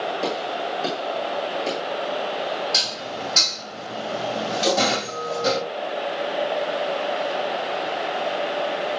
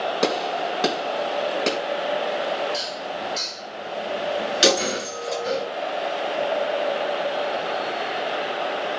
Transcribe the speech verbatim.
(no speech)